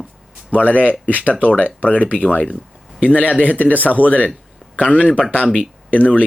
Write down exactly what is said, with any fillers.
വളരെ ഇഷ്ടത്തോടെ പ്രകടിപ്പിക്കുമായിരുന്നു. ഇന്നലെ അദ്ദേഹത്തിൻ്റെ സഹോദരൻ കണ്ണൻ പട്ടാമ്പി എന്ന് വിളിക്കുന്ന